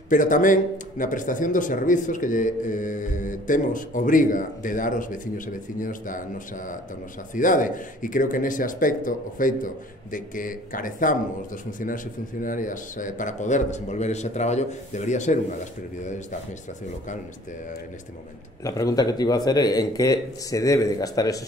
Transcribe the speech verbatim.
Pero tamén na prestación dos servizos que lle, eh, temos obriga de dar aos veciños e veciñas da nosa, da nosa cidade. E creo que nese aspecto o feito de que carezamos dos funcionarios e funcionarias eh, para poder desenvolver ese traballo debería ser unha das prioridades da administración local neste, neste momento. La pregunta que te iba a hacer é en que se debe de gastar ese